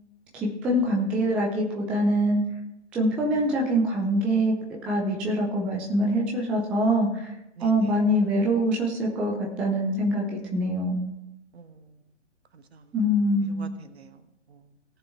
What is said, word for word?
깊은 관계라기보다는 좀 표면적인 관계가 위주라고 말씀을 해 주셔서 어 네네. 많이 외로우셨을 것 같다는 생각이 드네요. 어 감사합니다. 위로가 음. 되네요. 어.